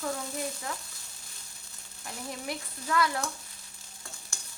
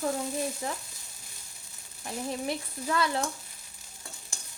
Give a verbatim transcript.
करून घ्यायचं आणि हे मिक्स झालं